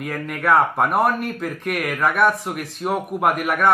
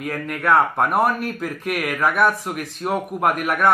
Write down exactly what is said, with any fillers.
I N K Nonni, perché è il ragazzo che si occupa della grafica